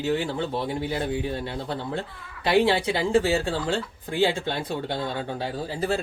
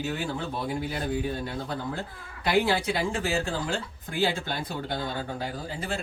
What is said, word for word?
വീഡിയോയും നമ്മൾ ബോഗൻവില്ലയുടെ വീഡിയോ തന്നെയാണ്. അപ്പോൾ നമ്മൾ കഴിഞ്ഞ ആഴ്ച രണ്ട് പേർക്ക് നമ്മൾ ഫ്രീ ആയിട്ട് പ്ലാന്റ്സ് കൊടുക്കാമെന്ന് പറഞ്ഞിട്ടുണ്ടായിരുന്നു. രണ്ടുപേർ